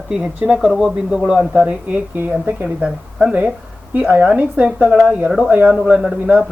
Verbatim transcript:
ಅತಿ ಹೆಚ್ಚಿನ ಕರಗುವ ಬಿಂದುಗಳು ಅಂತಾರೆ ಏಕೆ ಅಂತ ಕೇಳಿದ್ದಾನೆ. ಅಂದ್ರೆ ಈ ಅಯಾನಿಕ್ ಸಂಯುಕ್ತಗಳ ಎರಡು ಅಯಾನುಗಳ ನಡುವಿನ